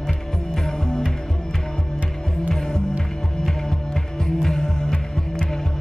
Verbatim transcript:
(no speech)